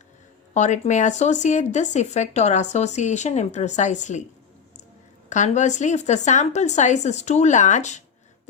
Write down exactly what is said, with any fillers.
or it may associate this effect or association imprecisely. Conversely, if the sample size is too large,